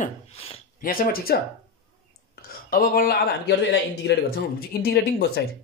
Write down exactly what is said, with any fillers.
यहाँसम्म ठिक छ। अब बल्ल अब हामी के गर्छौँ यसलाई इन्टिग्रेट गर्छौँ इन्टिग्रेटिङ बोथ साइड